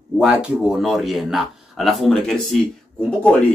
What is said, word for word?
wakibona oriena alafu mrekerisi kumbuko